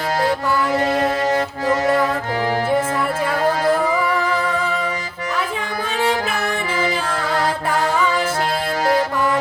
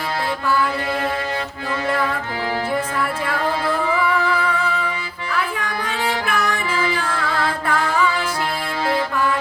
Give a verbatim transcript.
পারে তোমরা কুঞ্জ সাজাও গো আজ আমার প্রাণ